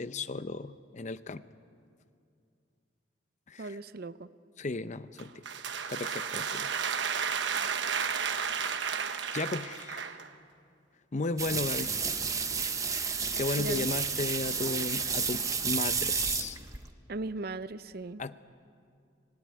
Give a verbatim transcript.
él solo en il campo. Voglio se loco. Sì, no, senti, sta perché ya, pues. Muy bueno, Gaby. Qué bueno que llamaste a tu, a tu madre. A mis madres, sí. A